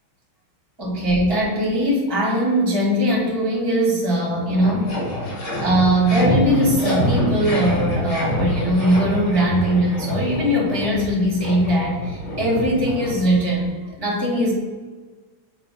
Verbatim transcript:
Okay, that belief I am gently undoing is, uh, you know, uh, there will be this uh, people or uh, or you know your own grandparents or even your parents will be saying that everything is written, nothing is